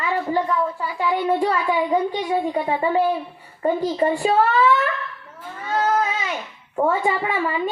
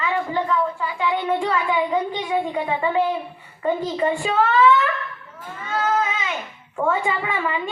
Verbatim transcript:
આરોપ લગાવો છો આચાર્યનો જો આચાર્ય ગંદકી જ નથી કરતા તમે ગંદકી કરશો તો જ આપણા માન્ય